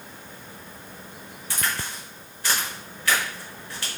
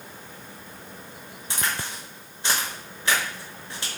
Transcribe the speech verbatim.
(no speech)